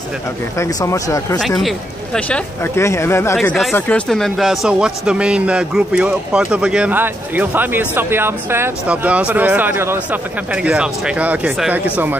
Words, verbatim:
Okay, thank you so much, uh, Kirsten. Thank you. Pleasure. Okay, and then okay, Thanks, that's uh, Kirsten. And uh, so, what's the main uh, group you're part of again? Uh, you'll find me at Stop the Arms Fair. Stop the Arms uh, Fair. But also I do a lot of stuff for Campaigning Against Arms Trade. Okay, so, thank you so much.